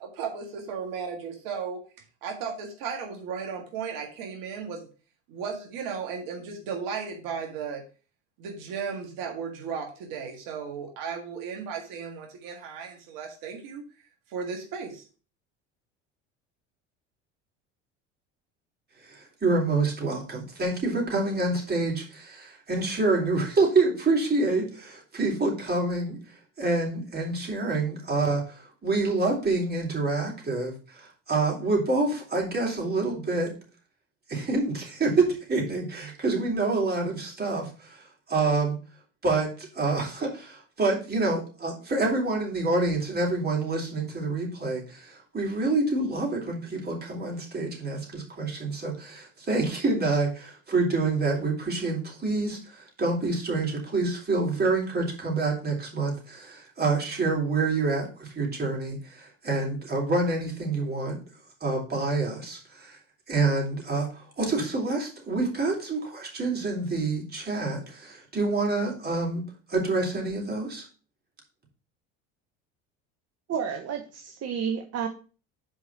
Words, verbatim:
a publicist or a manager. So I thought this title was right on point. I came in, was, was you know, and I'm just delighted by the the gems that were dropped today. So I will end by saying once again, hi, and Celeste, thank you for this space. You're most welcome. Thank you for coming on stage and sharing. I really appreciate people coming and, and sharing. Uh, we love being interactive. Uh, we're both, I guess, a little bit intimidating because we know a lot of stuff. Um, but, uh, but you know, uh, for everyone in the audience and everyone listening to the replay, we really do love it when people come on stage and ask us questions. So thank you, Nye, for doing that. We appreciate it. Please don't be a stranger. Please feel very encouraged to come back next month, uh, share where you're at with your journey, and uh, run anything you want uh, by us. And uh, also, Celeste, we've got some questions in the chat. Do you want to um, address any of those? Sure. Let's see. Uh,